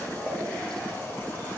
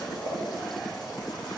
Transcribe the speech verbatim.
(no speech)